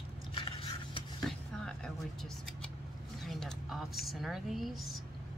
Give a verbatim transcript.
I thought I would just kind of off-center these.